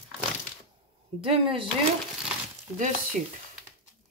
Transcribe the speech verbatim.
deux mesures de sucre.